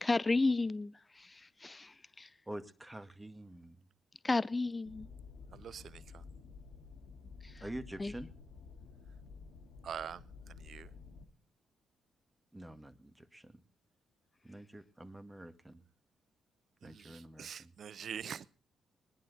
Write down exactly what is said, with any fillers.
Kareem. Oh, it's Kareem. Kareem. Hello, Sinika. Are you Egyptian? I am. And you? No, I'm not Egyptian. Niger- I'm American. Nigerian American. Nigeria.